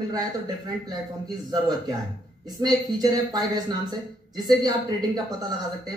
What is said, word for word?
मिल रहा है तो डिफरेंट प्लेटफॉर्म की जरूरत क्या है। इसमें एक फीचर है फाइव एस नाम से, जिससे कि आप ट्रेडिंग का पता लगा सकते हैं।